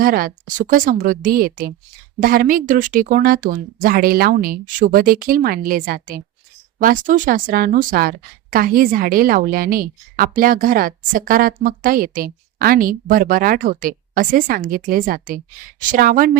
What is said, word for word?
घरात सुख समृद्धी येते. धार्मिक दृष्टिकोनातून झाडे लावणे शुभ देखील मानले जाते. वास्तुशास्त्रानुसार काही झाडे लावल्याने आपल्या घरात सकारात्मकता येते आणि भरभराट होते असे सांगितले जाते. श्रावण